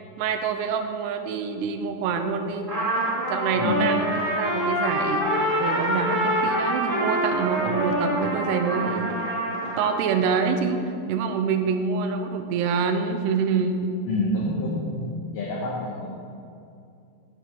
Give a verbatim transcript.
mai tôi với ông đi đi mua quà luôn đi. Dạo này nó đang ra một cái giải về bóng đá công ty đấy, thì mua tặng nó bộ đồ tập với đôi giày mới thì to tiền đấy chứ. Nếu mà một mình mình mua nó cũng đủ tiền. Ừ, đúng đúng. Vậy là bắt